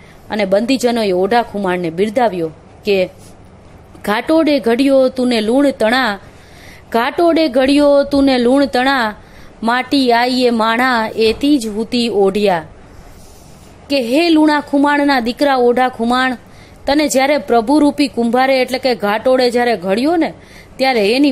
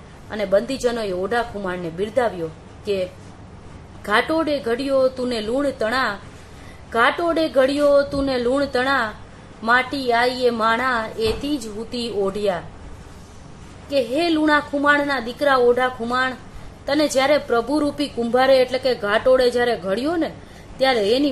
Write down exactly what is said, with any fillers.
અને બંદીજનોએ ઓઢા ખુમાણને બિરદાવ્યો કે ઘાટોડે ઘડ્યો તુને લૂણ તણા, ઘાટોડે ઘડ્યો તુને લૂણ તણા, માટી આઈએ માણા એથી જ હુતી ઓઢિયા. કે હે લુણા ખુમાણના દીકરા ઓઢા ખુમાણ, તને જ્યારે પ્રભુરૂપી કુંભારે એટલે કે ઘાટોડે જ્યારે ઘડ્યો ને ત્યારે એની